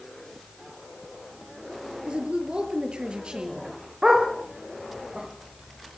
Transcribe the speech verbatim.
There's a blue bulb in the treasure chamber.